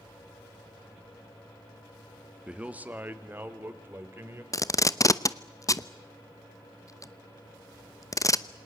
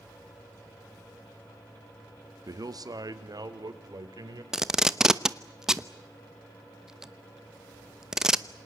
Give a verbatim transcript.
The hillside now looked like any